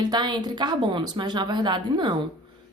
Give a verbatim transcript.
ele está entre carbonos, mas na verdade não.